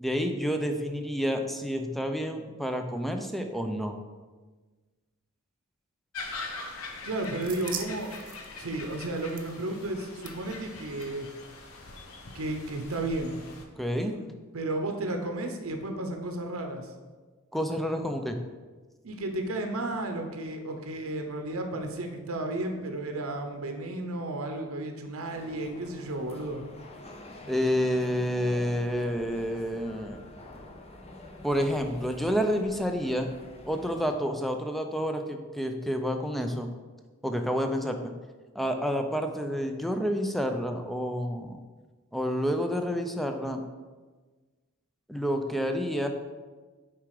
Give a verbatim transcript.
De ahí yo definiría si está bien para comerse o no. Claro, pero digo, ¿cómo? Sí, o sea, lo que me pregunto es, suponete que, que, que está bien. Ok. Pero vos te la comés y después pasan cosas raras. ¿Cosas raras como qué? Y que te cae mal, o que, o que en realidad parecía que estaba bien, pero era un veneno o algo que había hecho un alien, qué sé yo, boludo. Eh, por ejemplo, yo la revisaría, otro dato, o sea, otro dato ahora que, que, que va con eso, o que acabo de pensar, a, a la parte de yo revisarla, o, o luego de revisarla, lo que haría